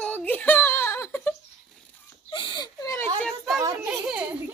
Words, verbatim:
हो गया मेरा चप्पल